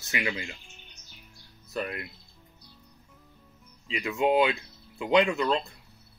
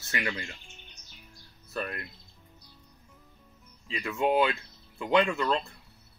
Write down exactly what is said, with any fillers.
centimetre. So you divide the weight of the rock